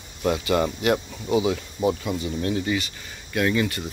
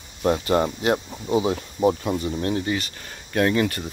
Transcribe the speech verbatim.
But um, yep, all the mod cons and amenities going into the